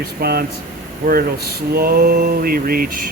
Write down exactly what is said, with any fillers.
response where it'll slowly reach